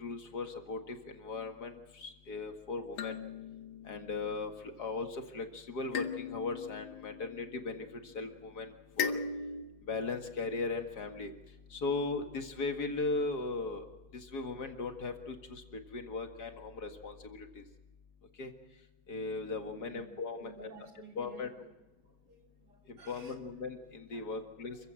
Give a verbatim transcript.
tools for supportive environments uh, for women, and uh, fl- also flexible working hours and maternity benefits help women for balance career and family. So this way will uh, this way women don't have to choose between work and home responsibilities. Okay, uh, the women empowerment, uh, empowerment empowerment women in the workplace